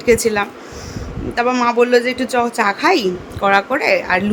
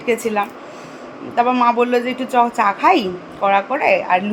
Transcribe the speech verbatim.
গেছিলাম। তারপর মা বললো যে একটু চ চা খাই কড়া করে আর